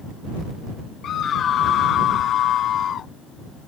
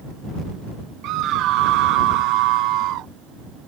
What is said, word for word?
(no speech)